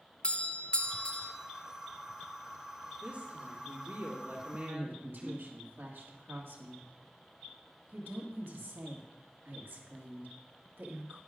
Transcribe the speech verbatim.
This time he reeled like a man. Intuition flashed across me. You don't mean to say, I exclaimed, that you're